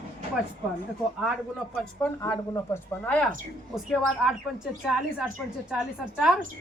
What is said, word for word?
पचपन। देखो आठ गुना पचपन, आठ गुना पचपन आया। उसके बाद आठ पंचे चालीस, आठ पंचे चालीस और चार